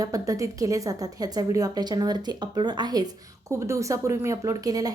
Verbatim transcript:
या पद्धतीत केले जातात ह्याचा व्हिडिओ आपल्या चॅनलवरती अपलोड आहेच. खूप दिवसापूर्वी मी अपलोड केलेला आहे.